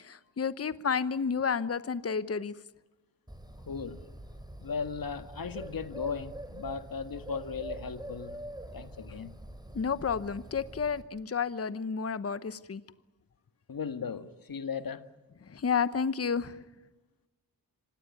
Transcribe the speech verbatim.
You'll keep finding new angles and territories. Cool. Well, uh, I should get going, but uh, this was really helpful. Thanks again. No problem. Take care and enjoy learning more about history. Will do. See you later. Yeah, thank you.